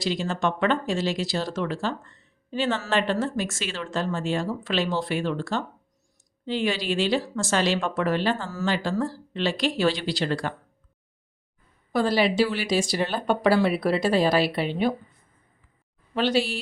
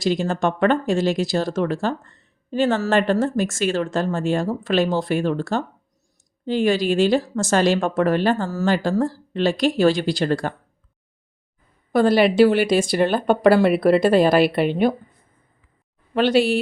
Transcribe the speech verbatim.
വെച്ചിരിക്കുന്ന പപ്പടം ഇതിലേക്ക് ചേർത്ത് കൊടുക്കാം. ഇനി നന്നായിട്ടൊന്ന് മിക്സ് ചെയ്ത് കൊടുത്താൽ മതിയാകും. ഫ്ലെയിം ഓഫ് ചെയ്ത് കൊടുക്കാം. ഈ ഒരു രീതിയിൽ മസാലയും പപ്പടവും എല്ലാം നന്നായിട്ടൊന്ന് ഇളക്കി യോജിപ്പിച്ചെടുക്കാം. അപ്പോൾ നല്ല അടിപൊളി ടേസ്റ്റിലുള്ള പപ്പടം മെഴുക്കുവരട്ടി തയ്യാറായി കഴിഞ്ഞു. വളരെ